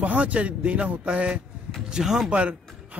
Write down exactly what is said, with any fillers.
वहाँ देना होता है जहाँ पर